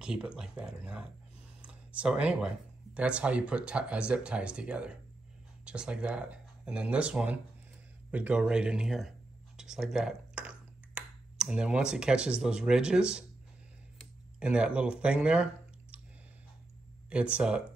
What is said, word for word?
keep it like that or not. So anyway, that's how you put uh, zip ties together, just like that. And then this one would go right in here, just like that. And then once it catches those ridges in that little thing there, it's a